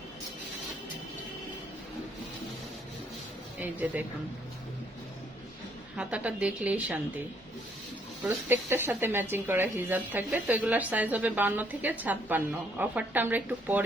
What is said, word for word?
এই যে দেখুন, হাতাটা দেখলেই শান্তি। প্রত্যেকটার সাথে ম্যাচিং করা হিজাব থাকবে। তো এগুলার সাইজ হবে বান্ন থেকে ছাপ্পান্ন। অফারটা আমরা একটু পরে